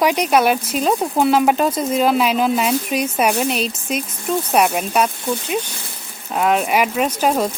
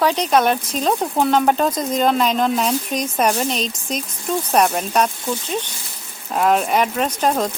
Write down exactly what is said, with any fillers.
কয়টাই colour ছিল। তো phone নাম্বারটা হচ্ছে zero nine one nine three seven eight six two seven তাঁত কুটির, আর অ্যাড্রেসটা হচ্ছে